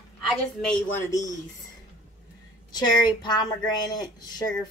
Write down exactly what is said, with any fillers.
I just made one of these cherry pomegranate sugar